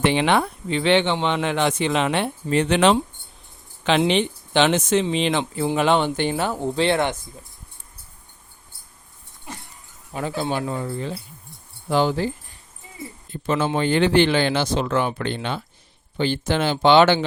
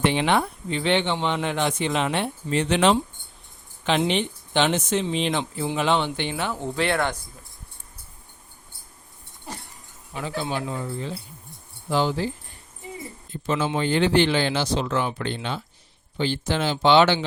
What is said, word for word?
பார்த்தீங்கன்னா விவேகமான ராசிகளான மிதுனம், கன்னி, தனுசு, மீனம் இவங்கெல்லாம் வந்தீங்கன்னா உபயராசிகள். வணக்கம் மாணவர்களே. அதாவது இப்போ நம்ம இறுதியில் என்ன சொல்கிறோம் அப்படின்னா, இப்போ இத்தனை பாடங்கள்